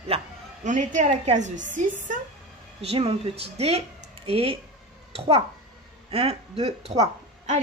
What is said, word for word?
Là, on était à la case six. J'ai mon petit dé et trois. un, deux, trois.